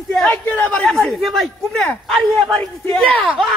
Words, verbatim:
এই কে বাড়ি দিছে ভাই কুমনে আরে এ বাড়ি দিছে